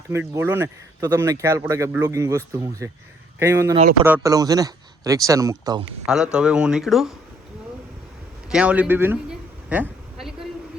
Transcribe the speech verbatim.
Minute બોલો ને તો તમને ખ્યાલ પડે કે બ્લોગિંગ વસ્તુ શું છે. કંઈ વાંધો ના, હાલો ફટાફટ પહેલાં હું છે ને રિક્ષાને મૂકતા હું. હાલો તો હવે હું નીકળું. ક્યાં ઓલી બેબીનું હે